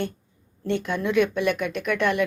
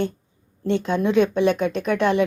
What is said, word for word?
నీ కన్ను రెప్పల కటకటాల